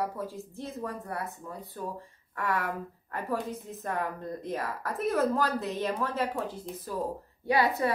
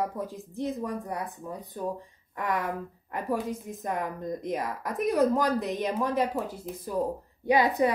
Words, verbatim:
I purchased these ones last month. So um I purchased this um yeah I think it was Monday. Yeah, Monday I purchased this. So yeah, so